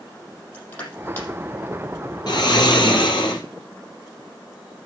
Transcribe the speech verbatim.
(no speech)